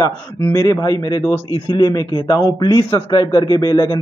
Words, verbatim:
मेरे भाई मेरे दोस्त, इसीलिए मैं कहता हूँ प्लीज सब्सक्राइब करके बेल आइकन